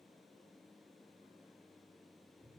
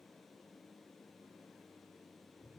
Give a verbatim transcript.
(no speech)